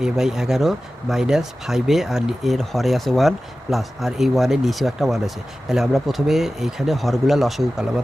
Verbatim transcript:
এ by এগারো minus five এ আর এর হরে আছে ওয়ান প্লাস আর এই ওয়ানের নিচেও একটা ওয়ান আছে। তাহলে আমরা প্রথমে এইখানে হরগুলা লসাগু করলাম,